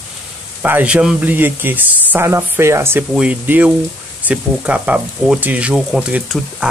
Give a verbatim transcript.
Pas jamais oublier que ça n'a fait c'est pour aider ou c'est pour capable protéger contre toute